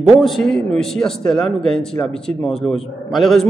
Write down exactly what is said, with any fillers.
Bon aussi, nous ici à Stella, nous gagnons l'habitude de manger. Malheureusement,